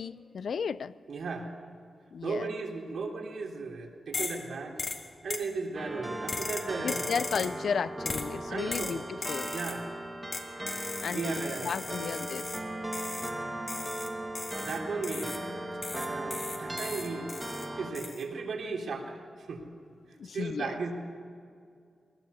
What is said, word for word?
right? Nobody is Yes. nobody is uh, taken that back, and it is there only. After that, It's their uh, culture actually. It's and really uh, beautiful. yeah, And we we are should have to uh, hear this. that only. Uh, that time is everybody is shocked. Still black is Yes.